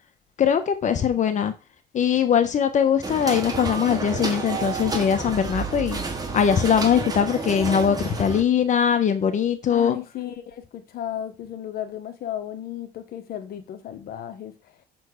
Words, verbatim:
Creo que puede ser buena. Y igual si no te gusta, de ahí nos pasamos al día siguiente, entonces sería San Bernardo y allá sí la vamos a disfrutar porque es agua cristalina, bien Ay, bonito. sí, he escuchado que es un lugar demasiado bonito, que hay cerditos salvajes.